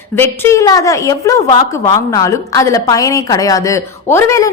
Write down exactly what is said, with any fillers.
வெற்றி இல்லாத எவ்வளவு வாக்கு வாங்கினாலும் அதுல பயனே கிடையாது. ஒருவேளை